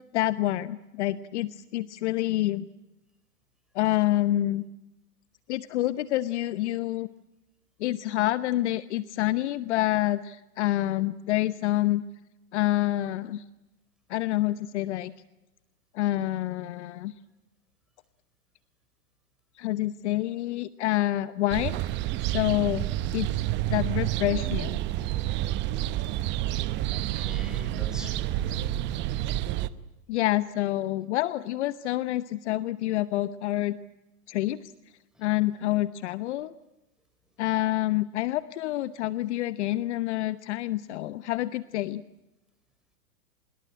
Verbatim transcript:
that one. Like it's it's really um it's cool because you you it's hot and the, it's sunny, but um there is some uh I don't know how to say, like uh how to say uh wine, so it's that refresh you. Yeah, so well, it was so nice to talk with you about our trips and our travel. Um, I hope to talk with you again in another time. So have a good day.